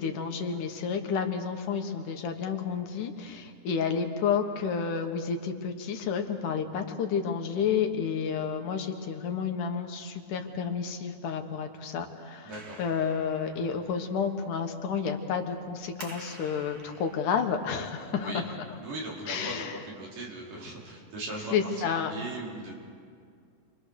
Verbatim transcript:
des dangers. Mais c'est vrai que là, mes enfants, ils sont déjà bien grandis. Et à l'époque euh, où ils étaient petits, c'est vrai qu'on parlait pas trop des dangers. Et euh, moi, j'étais vraiment une maman super permissive par rapport à tout ça. D'accord. Euh, et heureusement, pour l'instant, il n'y a pas de conséquences euh, trop graves. Oui, oui, donc la preuve, aucune noté de, de changement C'est ça. particulier ou de...